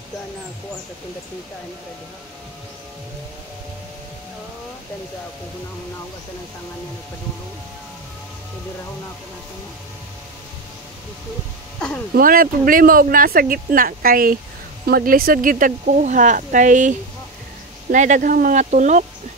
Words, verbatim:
Kana ko sa tinda-tinta ni ready ha. Oh, dan sa ako hunahuna ko sa lansangan niya nagpadulong. Ibiraw na ako nasa mo. Dito. Mo na problema og nasa gitna kay maglisod gid tagkuha kay nay daghang mga tunok.